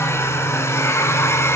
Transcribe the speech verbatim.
(no speech)